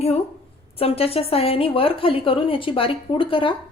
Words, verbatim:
घेऊ, चमच्याच्या साहाय्याने वर खाली करून ह्याची बारीक पूड करा।